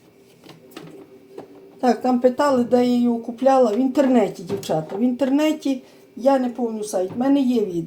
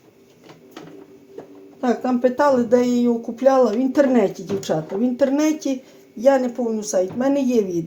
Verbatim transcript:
Так, там питали, де я його купляла. В інтернеті, дівчата. В інтернеті, я не пам'ятаю сайт, в мене є відео.